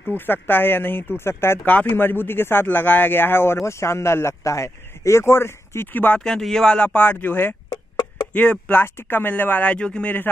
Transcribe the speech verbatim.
टूट सकता है या नहीं टूट सकता है। काफी मजबूती के साथ लगाया गया है और बहुत शानदार लगता है। एक और चीज की बात करें तो ये वाला पार्ट जो है ये प्लास्टिक का मिलने वाला है, जो कि मेरे